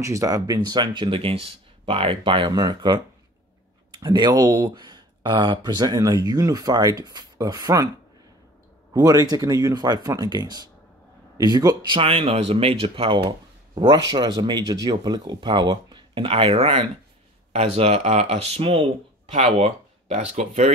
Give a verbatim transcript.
countries that have been sanctioned against by, by America. And they're all uh, presenting a unified uh, front. Who are they taking a unified front against? If you've got China as a major power, Russia as a major geopolitical power, and Iran as a, a, a small power that's got very